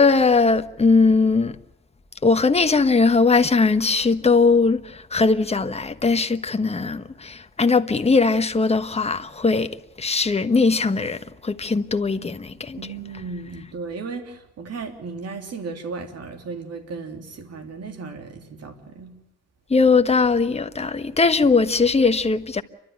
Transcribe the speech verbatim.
呃，嗯，我和内向的人和外向人其实都合得比较来，但是可能按照比例来说的话，会是内向的人会偏多一点的感觉。嗯，对，因为我看你应该性格是外向人，所以你会更喜欢跟内向人一起交朋友。有道理，有道理。但是我其实也是比较